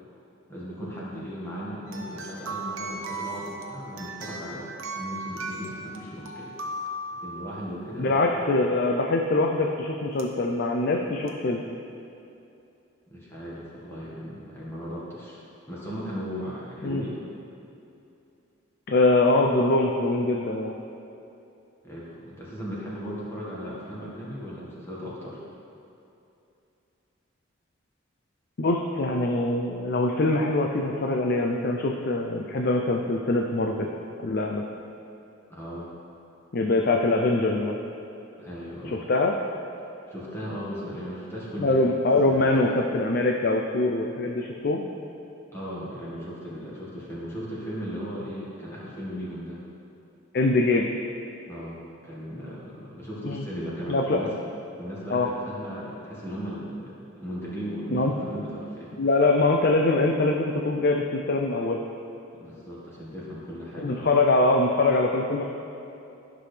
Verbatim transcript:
لازم يكون حد ايه معانا بالعكس بحس لوحدك تشوف مسلسل، مع الناس تشوف فيلم. مش عارف والله يعني ما جربتش، بس هما كانوا حلوين. اه آه، كلهم حلوين جدا يعني. يعني انت اساسا بتحب برضه تتفرج على افلام اجنبي ولا مسلسلات اكتر؟ بص يعني لو الفيلم حلو اكيد بتفرج عليه. يعني مثلا شفت، بحب مثلا سلسلة مارفل كلها مثلا، اه يبقى بتاعت الافنجرز مثلا ايوه اه شفتها. شفتها اه بس يعني ما شفتهاش كلها ايرون بس ايرون مان وكابتن امريكا وثور والحاجات دي شفتهم. اه يعني شفت ال... شفت الفيلم، وشفت الفيلم اللي هو ايه كان اخر فيلم ليهم ده. اند جيم. اه كان آه، شفته في السينما كمان، لا لا. فالناس والناس بقى اه كانت فاهمة، تحس ان هم المنتجين ما انت والمخرجين بتوع الفيلم. لا لا، ما انت لازم انت لازم تكون جايب السلسله من اولها، بالظبط عشان تفهم كل حاجة بقى. ومتفرج على اه متفرج على كل فيلم.